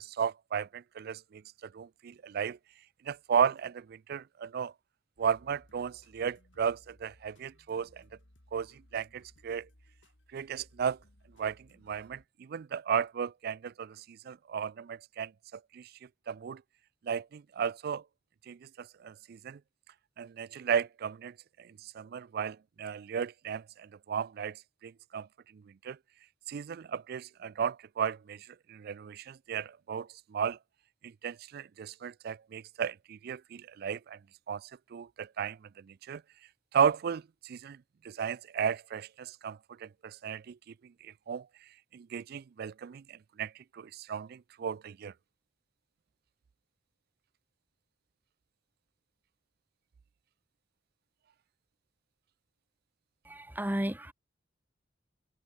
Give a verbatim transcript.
soft, vibrant colors makes the room feel alive. In the fall and the winter, uh, no, warmer tones, layered rugs, and the heavier throws and the cozy blankets create, create a snug, inviting environment. Even the artwork, candles, or the seasonal ornaments can subtly shift the mood. Lightning also changes the s- uh, season, and natural light dominates in summer, while uh, layered lamps and the warm lights brings comfort in winter. Seasonal updates uh, don't require major renovations; they are about small, intentional adjustments that makes the interior feel alive and responsive to the time and the nature. Thoughtful seasonal designs add freshness, comfort, and personality, keeping a home engaging, welcoming, and connected to its surrounding throughout the year. I